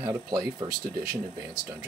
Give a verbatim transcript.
how to play first edition Advanced Dungeons